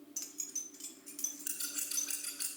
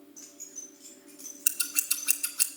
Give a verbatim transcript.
(no speech)